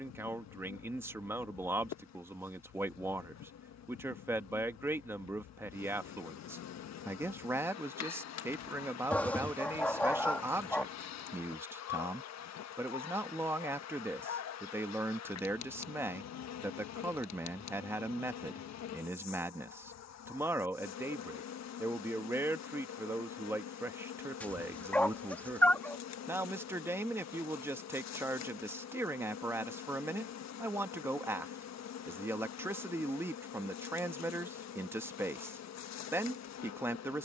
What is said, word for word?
encountering insurmountable obstacles among its white waters, which are fed by a great number of petty affluents. I guess Rad was just capering about without any special object, mused Tom. But it was not long after this that they learned to their dismay that the colored man had had a method in his madness. Tomorrow at daybreak, there will be a rare treat for those who like fresh turtle eggs and little turtles. Now, Mister Damon, if you will just take charge of the steering apparatus for a minute, I want to go aft, as the electricity leaped from the transmitters into space. Then he clamped the